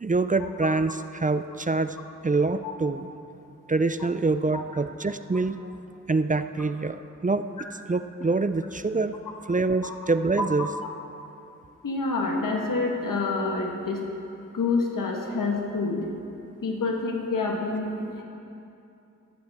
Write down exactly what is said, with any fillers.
Yogurt brands have charged a lot too. Traditional yogurt was just milk and bacteria. Now it's lo- loaded with sugar, flavors, stabilizers. Yeah, desert uh, disgust us health food. People think they are being